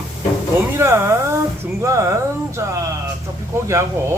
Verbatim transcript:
봄이랑 중간 자 좁히고기하고